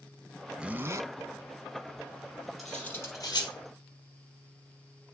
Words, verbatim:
(no speech)